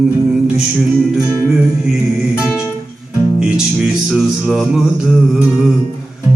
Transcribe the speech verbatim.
Düşündün mü hiç, hiç mi sızlamadı